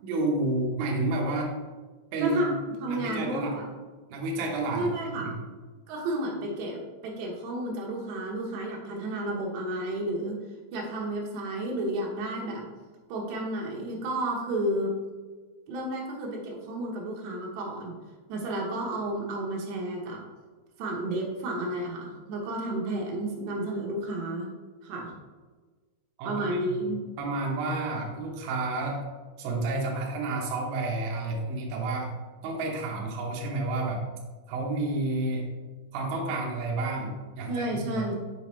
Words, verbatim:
อยู่หมายถึงแบบว่าเป็นก็ทำนักทำงาวิจัยตลาดนพวกแบบนักวิจัยตลาดไม่เหรอไม่ค่ะก็คือเหมือนไปเก็บไปเก็บข้อมูลจากลูกค้าลูกค้าอยากพัฒนาระบบอะไรหรืออยากทำเว็บไซต์หรืออยากได้แบบโปรแกรมไหนก็คือเริ่มแรกก็คือไปเก็บข้อมูลกับลูกค้ามาก่อนแล้วเสร็จแล้วก็เอาเอามาแชร์กับฝั่งเดฟฝั่งอะไรอะค่ะแล้วก็ทำแผนนำเสนอลูกค้าค่ะประอ๋อก็คือมาณนี้ ประมาณว่าลูกค้าสนใจจะพัฒนาซอฟต์แวร์อะไรพวกนี้แต่ว่าต้องไปถามเขาใช่ไหมว่าแบบเขามีความต้องการอะไรบ้างอยากใช่จะใช่